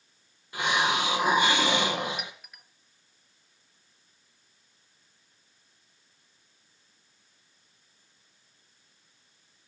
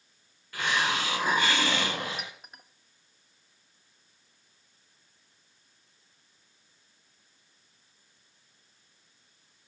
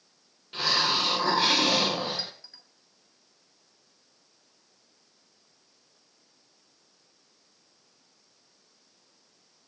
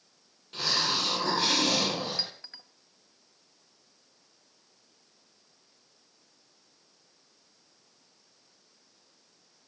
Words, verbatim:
(no speech)